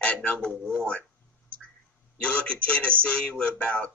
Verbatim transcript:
at number one. You look at Tennessee with about